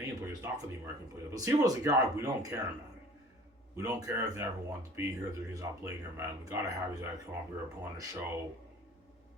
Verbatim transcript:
Canadian players, not for the American players. But see, as a guy, we don't care, man. We don't care if they ever want to be here, that he's not playing here, man. We gotta have these guys come up here, put on a show.